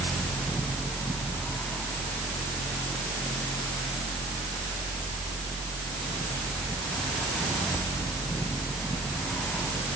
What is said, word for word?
(no speech)